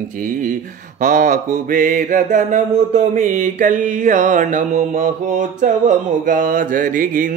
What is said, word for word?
ఆ కుబేరధనముతో మీ కళ్యాణము మహోత్సవముగా జరిగింది.